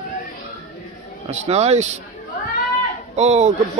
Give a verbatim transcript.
That's nice. Oh, good ball.